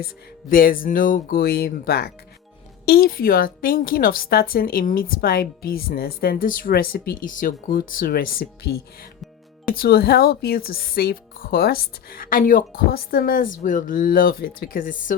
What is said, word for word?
there's no going back. If you are thinking of starting a meat pie business, then this recipe is your go-to recipe. It will help you to save cost, and your customers will love it because it's so